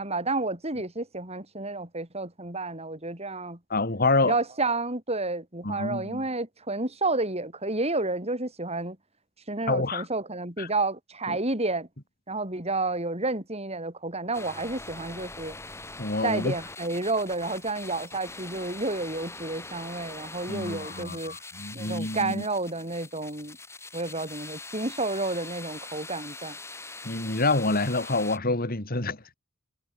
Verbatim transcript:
吧，但我自己是喜欢吃那种肥瘦参半的，我觉得这样啊五花肉比较香。对，五花肉、嗯、因为纯瘦的也可以，也有人就是喜欢吃那种纯瘦可能比较柴一点、嗯、然后比较有韧劲一点的口感，但我还是喜欢就是带点肥肉的、嗯、然后这样咬下去就又有油脂的香味，然后又有就是那种干肉的那种、嗯、我也不知道怎么说精瘦肉的那种口感在。你你让我来的话，我说不定真的